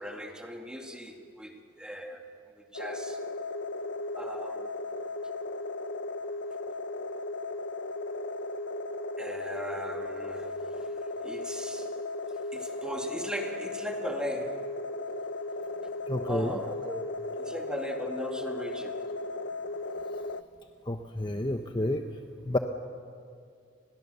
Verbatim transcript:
for electronic music with uh, with jazz. Um, um, it's it's pos- it's like it's like ballet. Okay. Uh, it's like ballet, but not so rigid. Okay. Okay. But